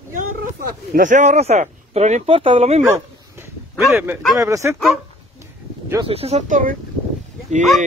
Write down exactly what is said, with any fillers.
Me llamo Rosa. ¿No se llama Rosa? Pero no importa, de lo mismo. Mire, me, yo me presento. Yo soy César Torres. Y...